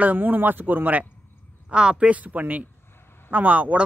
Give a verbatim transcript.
மூணு மாதத்துக்கு ஒரு முறை பேஸ்ட் பண்ணி நம்ம உடம்பு